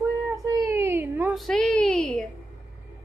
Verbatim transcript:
puede hacer? No sé.